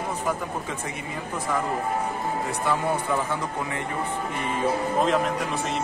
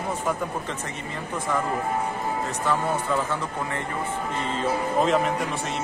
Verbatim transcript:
Nos faltan porque el seguimiento es arduo. Estamos trabajando con ellos y obviamente en los seguimientos